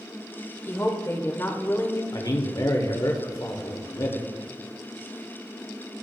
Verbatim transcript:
He hoped they were not willing. I mean to marry her for following the commitment.